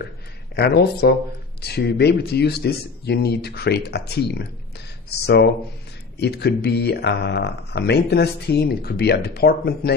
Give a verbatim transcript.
And also, to be able to use this, you need to create a team. So it could be a, a maintenance team, it could be a department name.